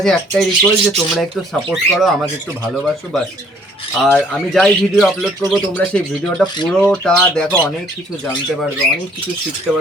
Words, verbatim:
একটাই রিকোয়েস্ট যে তোমরা একটু সাপোর্ট করো, আমাকে একটু ভালোবাসো বাস। আর আমি যাই ভিডিও আপলোড করবো তোমরা সেই ভিডিওটা পুরোটা দেখো, অনেক কিছু জানতে পারবে, অনেক কিছু শিখতে পারবে।